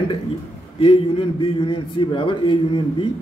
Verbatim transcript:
and A union B union C बराबर A union B